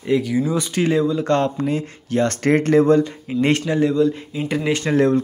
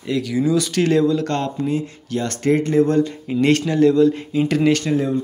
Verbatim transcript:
एक university level का आपने या state level, national level, international level